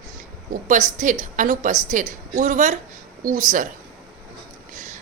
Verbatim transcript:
उपस्थित अनुपस्थित, उर्वर ऊसर.